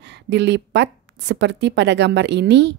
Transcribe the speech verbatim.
dilipat seperti pada gambar ini